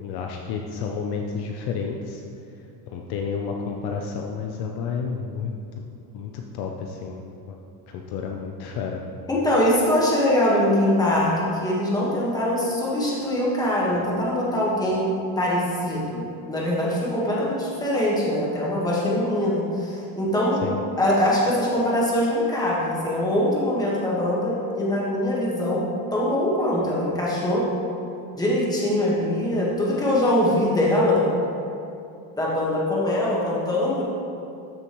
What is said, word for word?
Eu acho que são momentos diferentes, não tem nenhuma comparação, mas ela é muito, muito top, assim, uma cantora muito fera. Então, isso que eu achei legal do Linkin Park, que eles não tentaram substituir o cara, não tentaram botar alguém parecido. Na verdade, foi completamente diferente, né? Até uma voz feminina. Então, Sim. a- acho que essas comparações não cabem. Assim, é um outro momento da banda e, na minha visão, tão bom quanto. Ela encaixou direitinho ali. Tudo que eu já ouvi dela, da banda com ela, cantando,